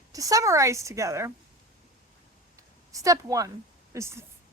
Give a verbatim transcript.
To summarize together, step one is to